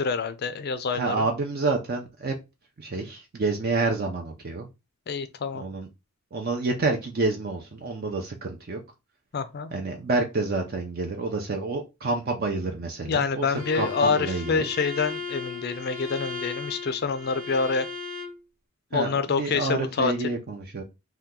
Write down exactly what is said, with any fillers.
herhalde yaz Ha, ayları. abim zaten hep şey gezmeye her zaman okey o. İyi, tamam. Onun ona yeter ki gezme olsun. Onda da sıkıntı yok. Aha. Yani Berk de zaten gelir. O da sev. O kampa bayılır mesela. Yani O ben sırf bir kamptan Arif buraya ve gelir. şeyden emin değilim. Ege'den emin değilim. İstiyorsan onları bir araya. Ya Onlar da bir okeyse bu Arif'le tatil. ilgili konuşalım.